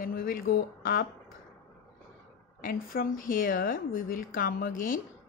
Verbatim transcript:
then we will go up, and from here we will come again